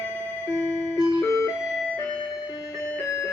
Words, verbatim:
(no speech)